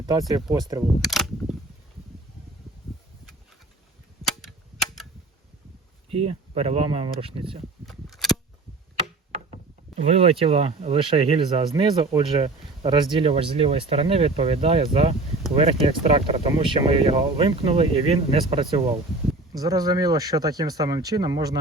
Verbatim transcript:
Імітація пострілу. І переламуємо рушницю. Вилетіла лише гільза знизу, отже розділювач з лівої сторони відповідає за верхній екстрактор, тому що ми його вимкнули і він не спрацював. Зрозуміло, що таким самим чином можна